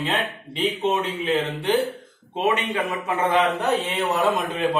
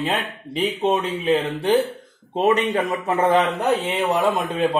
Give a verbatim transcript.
டீகோடிங்ல இருந்து coding convert பண்றதா இருந்தா ஏ வால மல்டிப்ளை